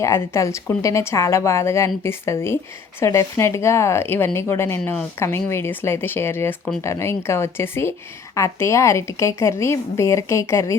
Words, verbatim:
అది తలుచుకుంటేనే చాలా బాధగా అనిపిస్తుంది. సో డెఫినెట్గా ఇవన్నీ కూడా నేను కమింగ్ వీడియోస్లో అయితే షేర్ చేసుకుంటాను. ఇంకా వచ్చేసి అత్తయ్య అరటికాయ కర్రీ, బీరకాయ కర్రీ